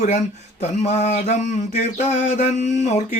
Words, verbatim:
തന്മാദം തീർത്താതന്നോർക്കി